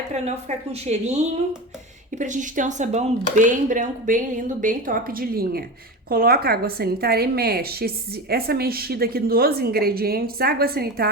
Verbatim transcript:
para não ficar com cheirinho e pra gente ter um sabão bem branco, bem lindo, bem top de linha. Coloca água sanitária e mexe. Esse, essa mexida aqui dos ingredientes, água sanitária,